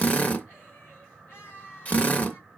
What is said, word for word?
(no speech)